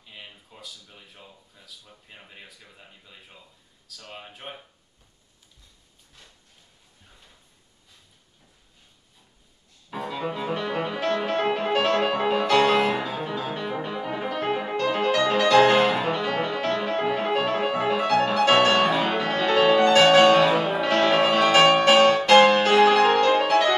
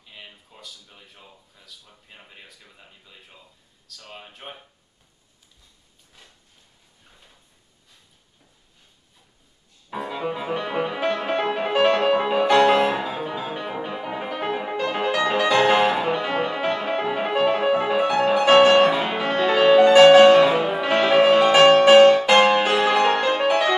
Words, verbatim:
and of course some Billy Joel, because what piano video is good without any Billy Joel. So uh, enjoy.